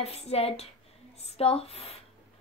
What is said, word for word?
I've said stuff